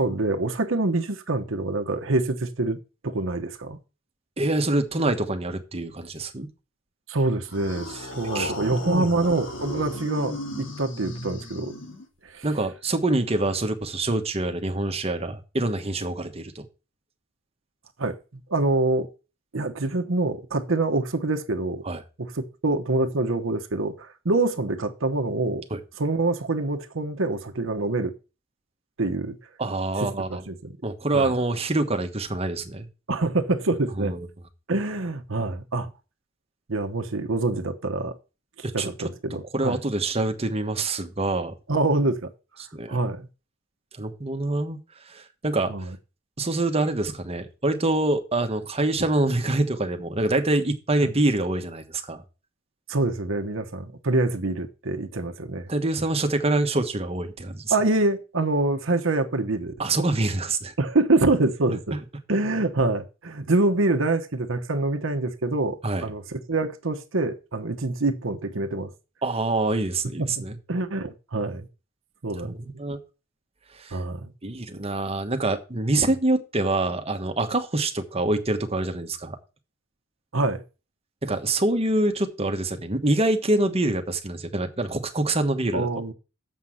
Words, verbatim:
で、お酒の美術館っていうのがなんか併設してるとこないですか？えー、それ都内とかにあるっていう感じです？そうですね。都内とか横浜の友達が行ったって言ってたんですけど、なんかそこに行けばそれこそ焼酎やら日本酒やらいろんな品種が置かれていると。はい。あの、いや、自分の勝手な憶測ですけど、はい。憶測と友達の情報ですけど、ローソンで買ったものをはい。そのままそこに持ち込んでお酒が飲めるっていうシステムらああ、しいですよね。もうこれはあはい。の、昼から行くしかないですね。そうですね。うん。はい。あ、いや、もしご存知だったら聞え、きたちょ、かっちょっとたんですけど、はい。これ後で調べてみますが、あ、本当ですか。ですね。はい。なるほどな。なんか、はい。そうするとあれですかね。割と、あの、会社の飲み会とかでも、なんか大体一杯目ビールが多いじゃないですか。そうですよね。皆さん、とりあえずビールって言っちゃいますよね。で、リュウさんは初手から焼酎が多いって感じですあ、か？いえいえ、あの、最初はやっぱりビールであ、す。そこはビールなんですね。そうです、そうです。はい。自分もビール大好きでたくさん飲みたいんですけど、はい。あの、節約として、あの、いちにちいっぽんって決めてます。ああ、いいですね、いいですね。はい。そうなるなんです。ほどな。はい。ビールな。なんか、店によっては、あの、赤星とか置いてるとこあるじゃないですか。はい。なんか、そういうちょっとあれですよね。苦い系のビールがやっぱ好きなんですよ。だから、なんか国、国産のビールだと。